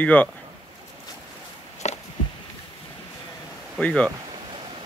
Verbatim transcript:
一个，我一个。